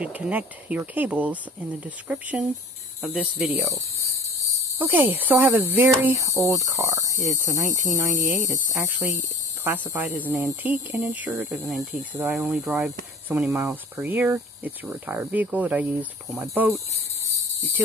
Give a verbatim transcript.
Connect your cables in the description of this video. Okay, so I have a very old car. It's a nineteen ninety-eight. It's actually classified as an antique and insured as an antique, so that I only drive so many miles per year. It's a retired vehicle that I use to pull my boat.